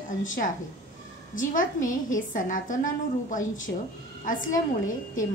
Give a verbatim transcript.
अंश आहे. जीवात्मे हे सनातन अनुरूप अंश असल्यामुळे ते